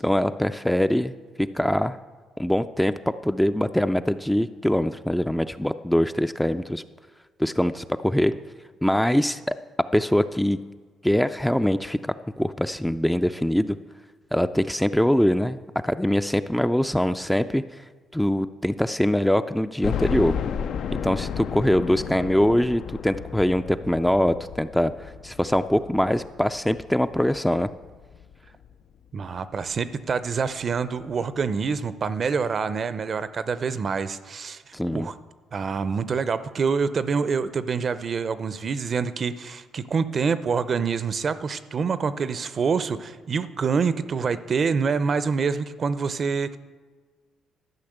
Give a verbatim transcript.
Então ela prefere ficar um bom tempo para poder bater a meta de quilômetros, né? Geralmente eu boto dois, três quilômetros, dois quilômetros para correr, mas a pessoa que quer realmente ficar com o corpo assim bem definido, ela tem que sempre evoluir, né? A academia é sempre uma evolução, sempre tu tenta ser melhor que no dia anterior. Então, se tu correu dois quilômetros hoje, tu tenta correr em um tempo menor, tu tenta se esforçar um pouco mais para sempre ter uma progressão, né? Para sempre estar desafiando o organismo para melhorar, né? Melhorar cada vez mais. Sim. Por- ah, muito legal, porque eu, eu também, eu também já vi alguns vídeos dizendo que, que com o tempo o organismo se acostuma com aquele esforço e o ganho que tu vai ter não é mais o mesmo que quando você